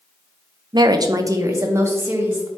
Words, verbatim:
Marriage, my dear, is a most serious